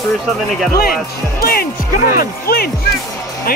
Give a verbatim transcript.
Threw something together Flint! last minute. Flint! Come on, Flint!